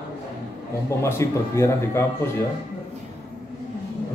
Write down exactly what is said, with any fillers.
Mumpung masih berkeliaran di kampus ya.